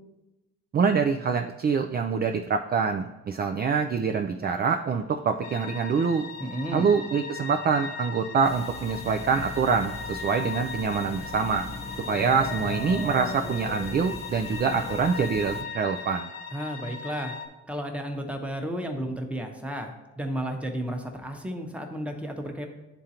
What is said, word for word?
Mulai dari hal yang kecil yang mudah diterapkan, misalnya giliran bicara untuk topik yang ringan dulu. Mm-mm. Lalu beri kesempatan anggota untuk menyesuaikan aturan sesuai dengan kenyamanan bersama, supaya semua ini merasa punya andil dan juga aturan jadi lebih relevan. Ah, baiklah. Kalau ada anggota baru yang belum terbiasa dan malah jadi merasa terasing saat mendaki atau berkep